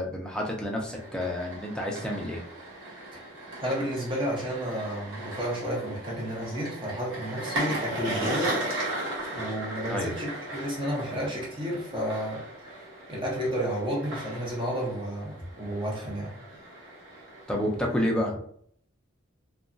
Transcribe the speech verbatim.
حاطط لنفسك آه، ان انت عايز تعمل ايه؟ انا بالنسبه لي عشان انا رفيع شويه فمحتاج ان انا ازيد، فحاطط لنفسي اكل البيت وما ايوه بنزلش بحيث ان انا ما احرقش كتير، فالاكل يقدر يعوضني ويخليني ازيد عضل و- واتخن يعني. طب وبتاكل ايه بقى؟